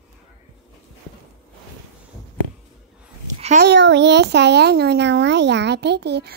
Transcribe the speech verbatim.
Halo, ya saya Nona Waya.